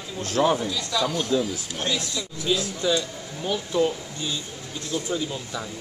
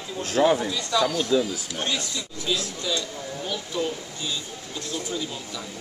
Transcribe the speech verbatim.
O jovem está mudando isso, né? Questo è un ambiente molto di viticoltura di montagna.